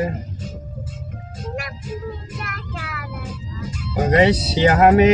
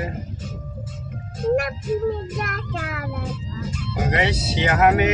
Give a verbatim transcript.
guys, यहाँ में